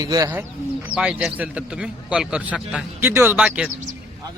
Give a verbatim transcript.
आहे, पाहिजे असेल तर तुम्ही कॉल करू शकता. किती दिवस बाकी आहेत?